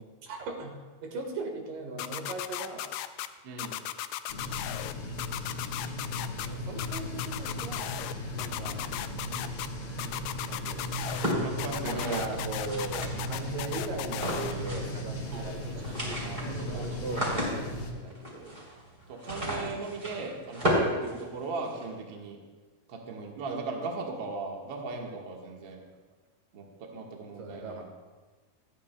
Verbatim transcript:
で気をつけなきゃいけないのは、その会社が、うん、その会社にとっては、なんか、だからこう、会社以外のことを探していたりとか、関係のみで買ってるところは基本的に買ってもいい。まあだから ガファ とかは、ガファ エム とかは全然もった全く問題ない。